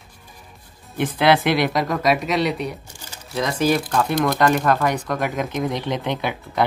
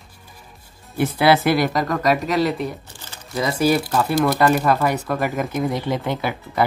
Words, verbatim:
इस तरह से पेपर को कट कर लेती है। ज़रा से ये काफ़ी मोटा लिफाफा है, इसको कट करके भी देख लेते हैं। Cut cut